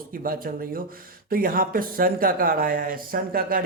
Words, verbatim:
की बात चल रही हो, तो यहाँ पे सन का कार्ड आया है। सन का कार्ड